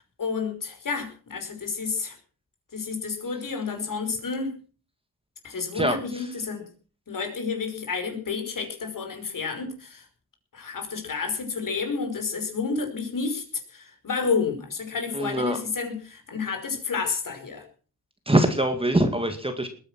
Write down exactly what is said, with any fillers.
Und ja, also das ist das, ist das Gute. Und ansonsten, das wundert mich nicht, da sind Leute hier wirklich einen Paycheck davon entfernt, auf der Straße zu leben. Und es, es wundert mich nicht, warum. Also Kalifornien, es Ja, ist ein, ein hartes Pflaster hier. das glaube ich, aber ich glaube, durch